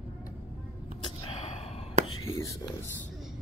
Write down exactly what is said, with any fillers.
Jesus.